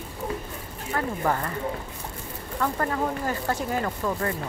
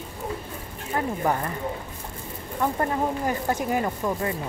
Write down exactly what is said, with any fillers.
Ano ba? Ang panahon nga kasi ngayon October, no?